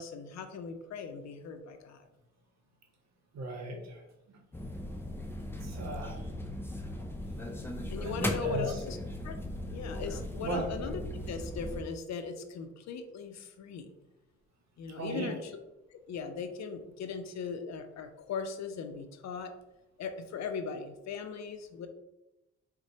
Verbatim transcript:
And how can we pray and be heard by God? Right. Uh, that's and you want to know what else? Yeah, it's what well, another thing that's different is that it's completely free. You know, oh, even yeah. our children, yeah, they can get into our, our courses and be taught for everybody, families, with